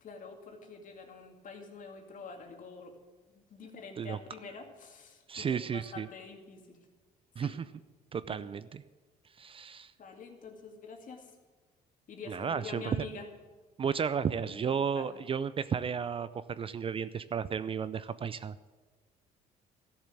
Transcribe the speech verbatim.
Claro, porque llegar a un país nuevo y probar algo diferente a Loco. primera Sí, es sí, sí. bastante difícil. Sí. Totalmente. Vale, entonces gracias. Iría a Nada, ha escribirle a sido un mi placer. amiga. Muchas gracias. Yo, Vale. yo empezaré a coger los ingredientes para hacer mi bandeja paisa.